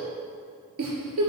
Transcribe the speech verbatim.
(no speech)